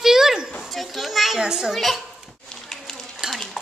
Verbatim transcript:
Food. Yeah, so.